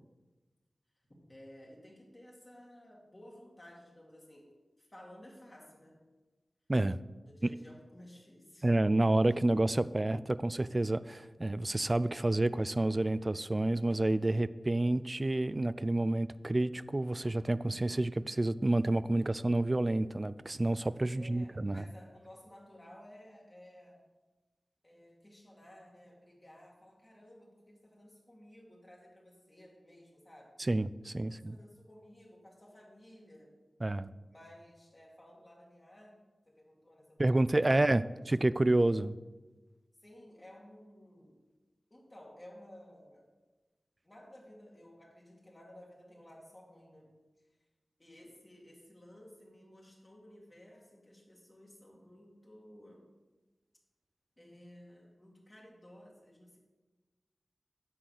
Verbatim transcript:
É, e tem que ter essa boa vontade, digamos assim. Falando é fácil, né? É. No dia a dia é um pouco mais difícil. É, na hora que o negócio aperta, com certeza, é, você sabe o que fazer, quais são as orientações, mas aí, de repente, naquele momento crítico, você já tem a consciência de que é preciso manter uma comunicação não violenta, né? Porque senão só prejudica, É, né? mas a- o nosso natural é, é, é questionar, né? Brigar, falar, caramba, por que que você está fazendo isso comigo? Trazer para você mesmo, sabe? Sim, Por sim, que você está sim. fazendo isso comigo, com a sua família? É. Mas é, falando lá da minha área, você perguntou, né, sobre Perguntei, comunicação. é, fiquei curioso. Sim, é um. Então, é uma. Nada na vida, eu acredito que nada na vida tem um lado só ruim, né? E esse, esse lance me mostrou um universo em que as pessoas são muito, é, muito caridosas, no